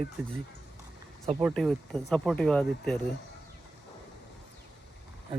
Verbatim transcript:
ಇತ್ತು ಸಪೋರ್ಟಿವ್ ಇತ್ತು ಸಪೋರ್ಟಿವ್ ಆದಿತ್ಯರು